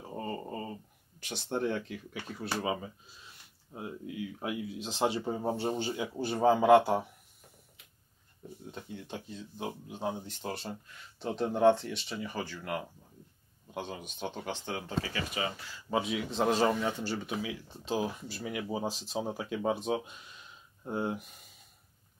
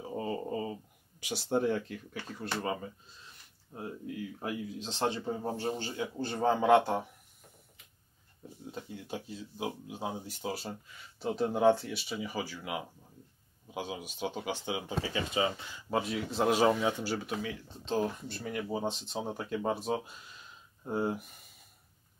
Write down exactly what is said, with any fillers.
o, o, przez stery, jakich, jakich używamy. I, a i w zasadzie powiem Wam, że uży, jak używałem rata, taki, taki do, znany distortion, to ten rat jeszcze nie chodził na, razem ze Stratocasterem, tak jak ja chciałem. Bardziej zależało mi na tym, żeby to, to brzmienie było nasycone takie bardzo.